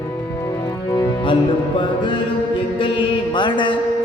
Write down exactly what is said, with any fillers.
அல்லும் பகலும் எங்கள் மன